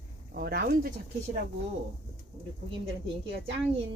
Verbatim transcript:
어, 라운드 자켓이라고 우리 고객님들한테 인기가 짱인